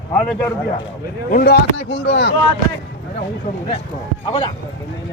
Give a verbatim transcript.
આઠ હજાર રૂપિયા. ઊંડો હાથ નાખ, ઊંડો.